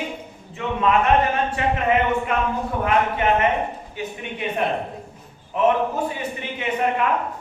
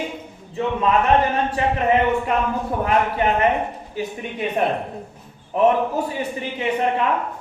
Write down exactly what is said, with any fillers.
जो मादा जनन चक्र है उसका मुख्य भाग क्या है? स्त्री केसर। और उस स्त्री केसर का